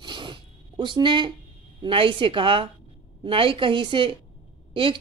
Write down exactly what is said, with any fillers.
उसने नाई से कहा, नाई कहीं से एक